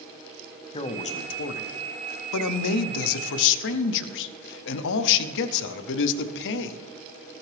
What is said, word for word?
Carol was retorting. But a maid does it for strangers, and all she gets out of it is the pay.